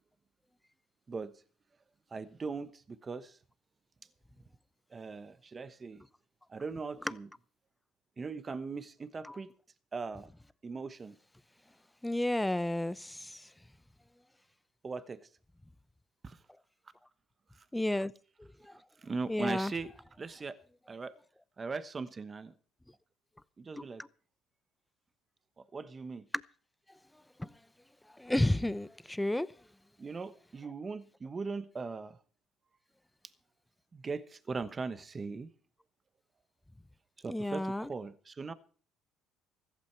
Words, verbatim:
but I don't because uh, should I say I don't know how to. You know, you can misinterpret uh, emotion Yes. over text. Yes. You know, when I Yeah. say, let's say I write, I write something, and you just be like, "What, what do you mean?" True. You know, you won't, you wouldn't uh, get what I'm trying to say. So I prefer to Yeah. call. So now